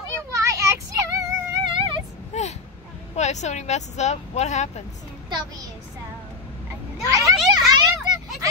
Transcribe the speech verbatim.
Y X, yes! What if somebody messes up? What happens? W, so... I, I, I, I, I, I, I,